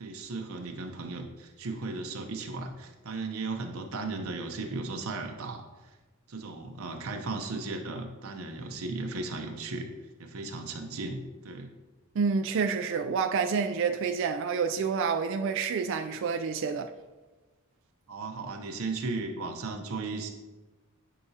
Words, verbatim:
最适合你跟朋友聚会的时候一起玩。当然也有很多单人的游戏，比如说塞尔达这种呃开放世界的单人游戏也非常有趣，也非常沉浸。对，嗯，确实是，哇，感谢你这些推荐，然后有机会啊，我一定会试一下你说的这些的。好啊好啊，你先去网上做一